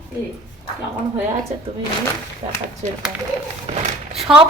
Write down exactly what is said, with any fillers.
কেমন হয়ে আছে তুমি দেখাচ্ছ এরকম সব